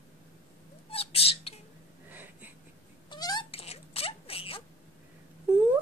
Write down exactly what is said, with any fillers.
Oops.